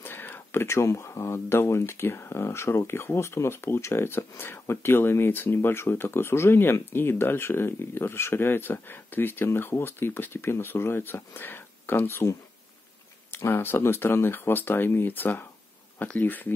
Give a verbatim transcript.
Причем довольно-таки широкий хвост у нас получается. Вот тело имеется небольшое такое сужение, и дальше расширяется твистерный хвост и постепенно сужается к концу. С одной стороны хвоста имеется отлив